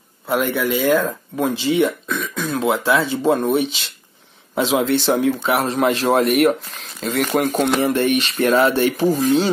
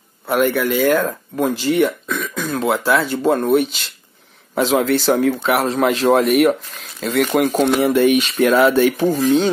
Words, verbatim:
Fala aí, galera, bom dia, boa tarde, boa noite. Mais uma vez seu amigo Carlos Majoli aí, ó. Eu venho com a encomenda aí esperada aí por mim.